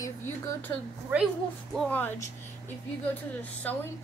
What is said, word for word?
If you go to Grey Wolf Lodge, if you go to the sewing